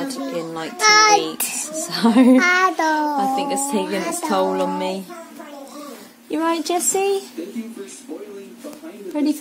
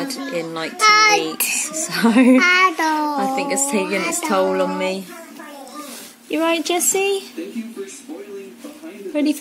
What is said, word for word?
in like two weeks, so I think it's taken its toll on me. You right, Jessie? Ready for